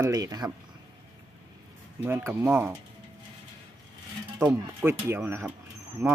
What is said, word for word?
เลดนะครับเหมือนกับหม้อต้มก๋วยเตี๋ยวนะครับ